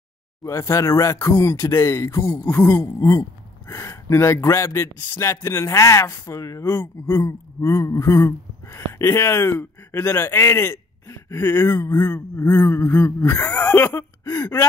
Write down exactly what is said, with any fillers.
I found a raccoon today. Hoo, hoo, hoo. Then I grabbed it, snapped it in half. Hoo, hoo, hoo, hoo. Yeah, and then I ate it. Hoo, hoo, hoo, hoo.